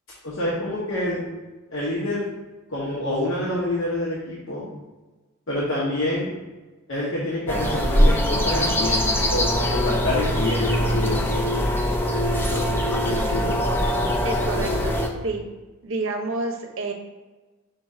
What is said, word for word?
O sea, es como que el, el líder como, o uno de los líderes del equipo, pero también es el que tiene que resolver cosas en cliente o impactar el cliente. Es correcto, sí. Digamos, eh,